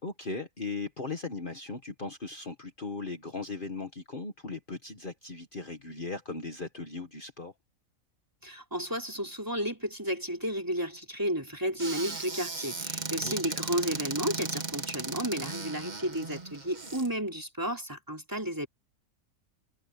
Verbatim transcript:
Ok, et pour les animations, tu penses que ce sont plutôt les grands événements qui comptent ou les petites activités régulières comme des ateliers ou du sport? En soi, ce sont souvent les petites activités régulières qui créent une vraie dynamique de quartier. Il y a aussi des Ok. grands événements qui attirent ponctuellement, mais la régularité des ateliers ou même du sport, ça installe des